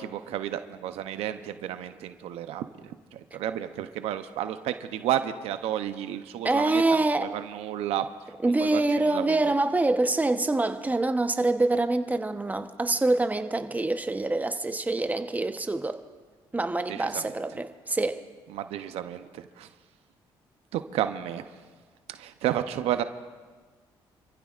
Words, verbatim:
occhi può capitare, una cosa nei denti è veramente intollerabile. Cioè, intollerabile anche perché poi allo, allo specchio ti guardi e te la togli, il sugo della maglietta non puoi fare Eh, nulla, non puoi farci vero, nulla, vero, quindi... ma poi le persone, insomma, cioè no, no, sarebbe veramente no, no, no, assolutamente anche io scegliere la stessa, scegliere anche io il sugo. Mamma di basse Decisamente, proprio, sì. ma decisamente. Tocca a me. Te la faccio para-